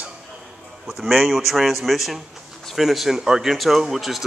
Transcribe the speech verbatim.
with the manual transmission. It's finished in Argento, which is the